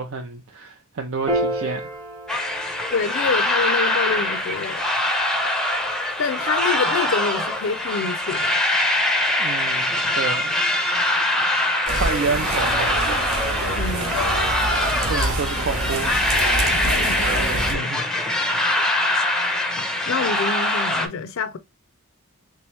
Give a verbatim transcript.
很很多体现。对，他有他的那个暴力美学，但他那个那种我是可以看进去的。嗯，对，看冤仇，嗯，不能说是恐怖。那我们今天先聊着，下回。